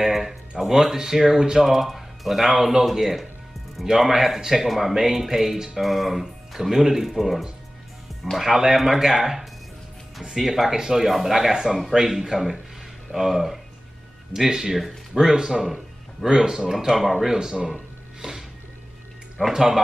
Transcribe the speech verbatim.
And I want to share it with y'all, but I don't know yet. Y'all might have to check on my main page, um, community forums. I'm gonna holler at my guy and see if I can show y'all, but I got something crazy coming uh, this year. Real soon. Real soon. I'm talking about real soon. I'm talking about